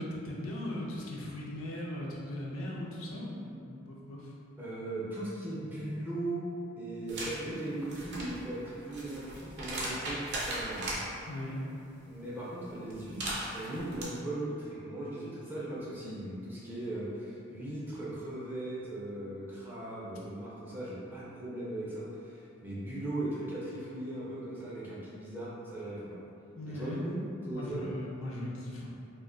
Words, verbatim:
Toi, tu bien euh, tout ce qui est fruits de mer, euh, trucs de la mer, tout ça ou bof bof? Euh, tout ce qui est bio et euh, très écologique, euh, très, euh, Ouais. mais par contre, les huîtres, les huîtres, bonnes, très bon, je dis tout ça, j'ai pas de soucis. Donc, tout ce qui est euh, huîtres, crevettes, euh, crabes, homards, tout ça, j'ai pas de problème avec ça. Mais bulot et trucs à trifouiller un peu comme ça avec un pied bizarre, ça j'arrive pas. Et toi, du Ouais. coup, Moi, je, toi, moi, je kiffe, hein.